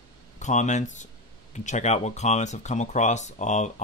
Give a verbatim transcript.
comments. You can check out what comments have come across of